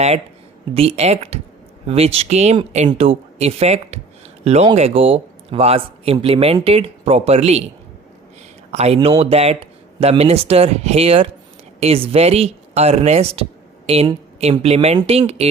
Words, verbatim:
that the act which came into effect long ago was implemented properly. I know that the minister here is very earnest in implementing it.